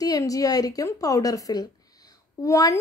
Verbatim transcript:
Sixty M G ആയിരിക്കും powder ഫിൽ. One